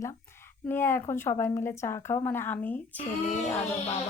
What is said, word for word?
নিয়ে এখন সবাই মিলে চা খাও, মানে আমি, ছেলে আর বাবা।